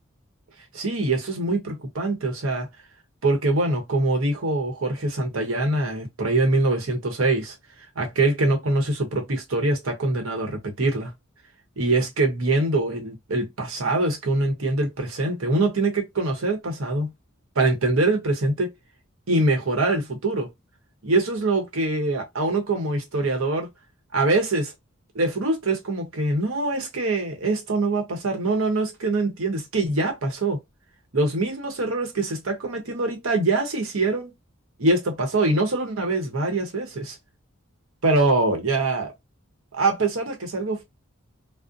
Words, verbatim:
Sí, y eso es muy preocupante, o sea, porque bueno, como dijo Jorge Santayana eh, por ahí de mil novecientos seis, aquel que no conoce su propia historia está condenado a repetirla. Y es que viendo el, el pasado es que uno entiende el presente. Uno tiene que conocer el pasado para entender el presente y mejorar el futuro. Y eso es lo que a a uno como historiador a veces le frustra. Es como que no, es que esto no va a pasar. No, no, no, es que no entiendes. Es que ya pasó. Los mismos errores que se está cometiendo ahorita ya se hicieron y esto pasó. Y no solo una vez, varias veces. Pero ya, a pesar de que es algo